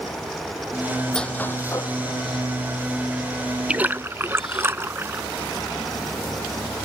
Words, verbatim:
(no speech)